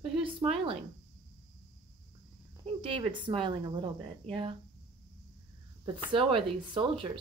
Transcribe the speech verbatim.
But who's smiling? I think David's smiling a little bit, yeah. But so are these soldiers.